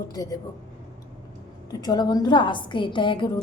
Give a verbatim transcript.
করতে দেবো। তো চলো বন্ধুরা, আজকে এটা আগে